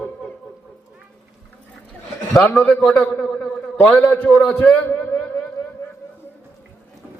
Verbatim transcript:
ধান নদে কয়টা কয়লা চোর আছে?